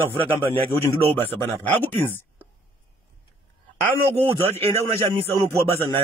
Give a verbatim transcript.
avura company yake kuti ndoda basa panapa hakupinzi anokuudza kuti enda unashamisa unopuwa basa